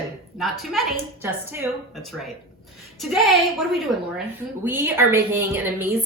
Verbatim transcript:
Not too many, just two. That's right. Today, what are we doing, Lauren? We are making an amazing